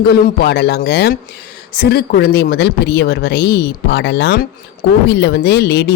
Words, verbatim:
நீங்களும் பாடலாங்க. சிறு குழந்தை முதல் பெரியவர் வரை பாடலாம். கோவிலில் வந்து லேடி